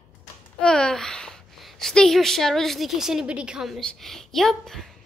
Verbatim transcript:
Uh, stay here, Shadow, just in case anybody comes. Yup.